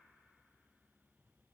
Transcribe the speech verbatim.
(no speech)